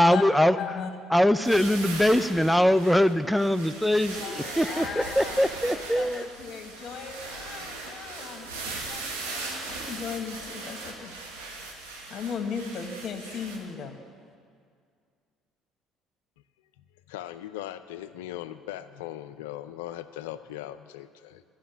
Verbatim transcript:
I was, I, I was sitting in the basement. I overheard the conversation. I'm on mute because you can't see me though. Kyle, you're going to have to hit me on the back phone, yo. I'm going to have to help you out, Tay Tay.